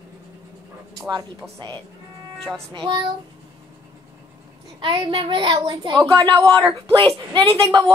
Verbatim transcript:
A lot of people say it. Trust me. Well, I remember that one time. Oh God, not water! Please, anything but water!